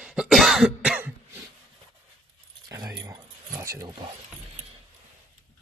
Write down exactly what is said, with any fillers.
E da vidimo da će da upada.